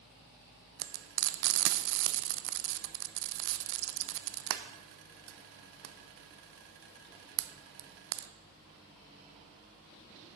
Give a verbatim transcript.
(no speech)